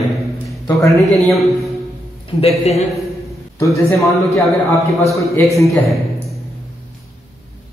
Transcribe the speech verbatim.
तो करने के नियम देखते हैं। तो जैसे मान लो कि अगर आपके पास कोई एक संख्या है